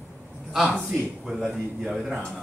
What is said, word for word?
Ah sì, quella di, di Avetrana.